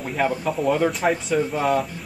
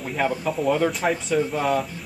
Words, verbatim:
We have a couple other types of uh,